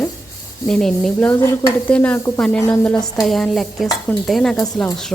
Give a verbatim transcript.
నేను ఎన్ని బ్లౌజులు కుడితే నాకు పన్నెండు వందలు వస్తాయా అని లెక్కేసుకుంటే నాకు అసలు అవసరం